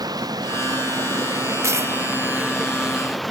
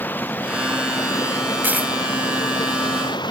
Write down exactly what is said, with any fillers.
(no speech)